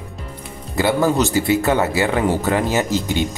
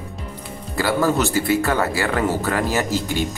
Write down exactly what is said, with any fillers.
Gradman justifica la guerra en Ucrania y critica